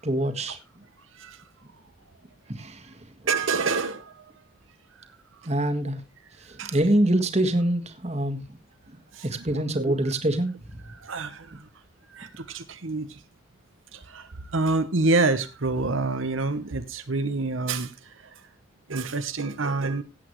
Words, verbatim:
to watch. And any hill station um, experience about hill station? Uh, yes, bro. Uh, you know, it's really um, interesting. And